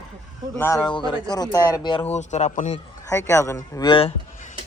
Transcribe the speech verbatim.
नारळ वगैरे करू तयार बियार होऊस तर आपण हाय की अजून वेळ